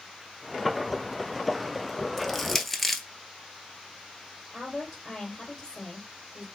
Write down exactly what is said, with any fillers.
Albert, I am happy to say, is